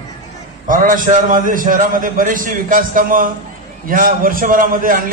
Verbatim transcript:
औराळा शहरामध्ये शहरामध्ये बरेचसे विकास कामं ह्या वर्षभरामध्ये आणली